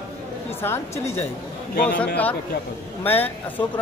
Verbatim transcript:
किसान चली जाएगी। वो सरकार, मैं अशोक